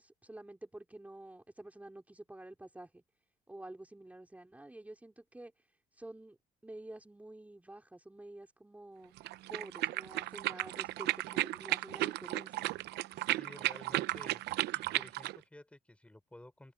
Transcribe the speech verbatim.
s- solamente porque no, esta persona no quiso pagar el pasaje o algo similar, o sea, nadie. Yo siento que son medidas muy bajas, son medidas como pobres, no hacen nada al respecto, como no hacen la diferencia. Sí, realmente, y por ejemplo, fíjate que si lo puedo con-